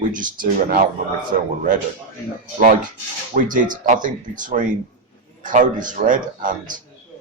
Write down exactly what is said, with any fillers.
we just do an album and film and Reddit. Like we did, I think between Code is Red and